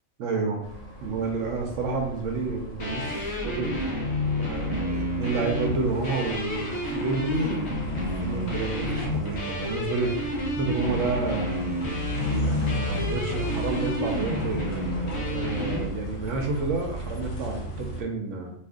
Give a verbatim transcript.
ايوه. هو انا الصراحه بالنسبه لي باريس برضه اتنين لعيبه دوناروما وجوردي هم بجد مش طبيعيين. يعني بالنسبه لي دوناروما ده يعني ما اعتقدش حرام يطلع بجد. يعني من اللي انا شفته ده حرام يطلع توب عشرة